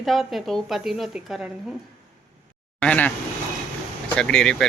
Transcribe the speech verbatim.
હોત ને તો ઉપાધિ નહોતી. કારણ હું હે ને સગડી રિપેર